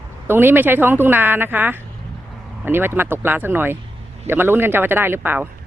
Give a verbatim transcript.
ตรงนี้ไม่ใช่ท้องทุ่งนานะคะวันนี้ว่าจะมาตกปลาสักหน่อยเดี๋ยวมาลุ้นกันจะว่าจะได้หรือเปล่า